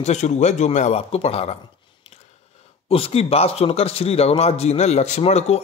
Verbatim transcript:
से शुरू है जो मैं अब आपको पढ़ा रहा हूँ। उसकी बात सुनकर श्री रघुनाथ जी ने लक्ष्मण को